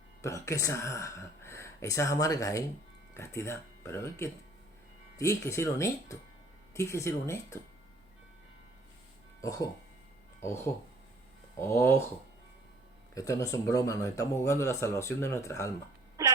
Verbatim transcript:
Pero es que esa, esa es amarga, ¿eh? Castidad. Pero es que tienes que ser honesto. Tienes que ser honesto. Ojo, ojo, ojo. Esto no son bromas, nos estamos jugando la salvación de nuestras almas.